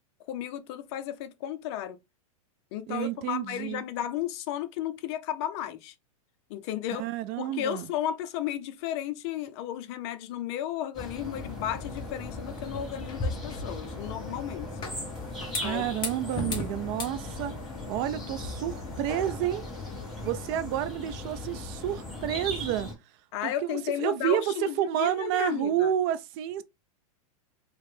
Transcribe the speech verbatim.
Comigo tudo faz efeito contrário. Então Eu eu tomava ele e já entendi. me dava um sono que não queria acabar mais. Entendeu? Porque eu Caramba. sou uma pessoa meio diferente, os remédios no meu organismo, ele bate diferente do que no organismo das pessoas, normalmente. Aí, Caramba, amiga. Nossa. Olha, eu tô surpresa, hein? Você agora me deixou assim surpresa. aí eu Porque você, tentei eu mudar o via você estilo de vida, fumando minha na amiga. rua, assim,